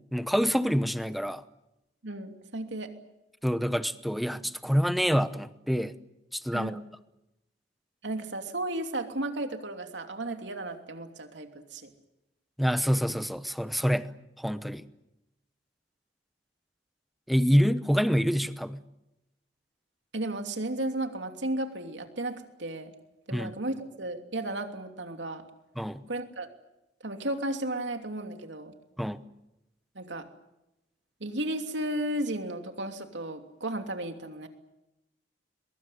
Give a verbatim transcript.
もう買う素振りもしないから、うん、最低。そう、だからちょっと、いや、ちょっとこれはねえわと思って、ちょっとダメだっうん。た。あ、なんかさ、そういうさ、細かいところがさ、合わないと嫌だなって思っちゃうタイプだし。あ、そうそうそうそう、それ、それ、本当に。え、いる他にもいるでしょ、多分。え、でも私全然そのなんかマッチングアプリやってなくて、でうん、もなんかもう一つ嫌だなと思ったのが、うん、これなんか多分共感してもらえないと思うんだけど、うん、なんかイギリス人の男の人とご飯食べに行ったのね。